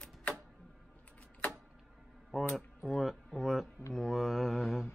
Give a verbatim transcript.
What, what, what, what?